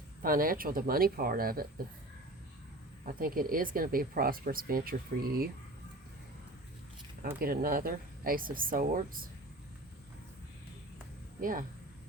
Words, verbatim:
financial, the money part of it. The, I think it is going to be a prosperous venture for you. I'll get another Ace of Swords. Yeah,